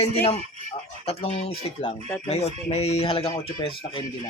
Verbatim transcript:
Candy ng ah, tatlong stick lang. Tatlong may, stick. May halagang eight pesos na candy na.